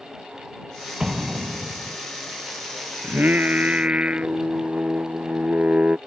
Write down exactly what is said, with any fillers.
Hmm.